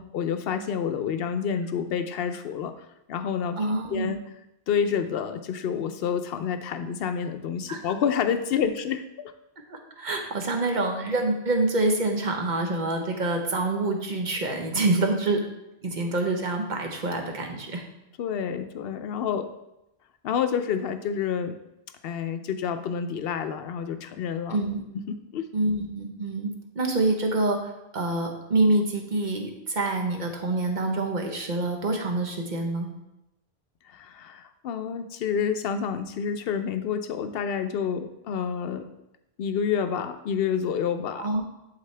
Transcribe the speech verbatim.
我就发现我的违章建筑被拆除了，然后呢，旁哦。边堆着的就是我所有藏在毯子下面的东西，包括他的戒指。好像那种认认罪现场哈，什么这个赃物俱全，已经都是已经都是这样摆出来的感觉。对对，然后然后就是他就是哎，就知道不能抵赖了，然后就承认了。嗯，嗯嗯嗯，那所以这个，呃，秘密基地在你的童年当中维持了多长的时间呢？呃，其实想想其实确实没多久，大概就，呃，一个月吧，一个月左右吧。哦。